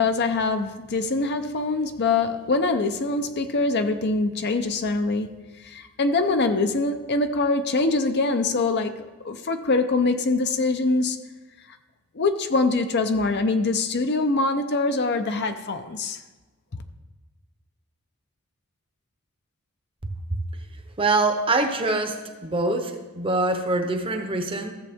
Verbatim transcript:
because I have decent headphones, but when I listen on speakers, everything changes suddenly. And then when I listen in the car, it changes again. So, like, for critical mixing decisions, which one do you trust more? I mean, the studio monitors or the headphones? Well, I trust both, but for different reasons.